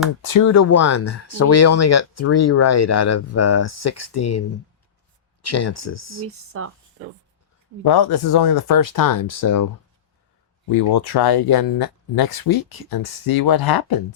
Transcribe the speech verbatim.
Two to one. So we, we only got three right out of uh, sixteen chances. We suck, though. We well, this is only the first time, so we will try again next week and see what happens.